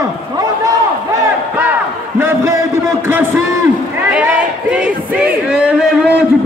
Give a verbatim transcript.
La vraie démocratie est ici. Et le nom du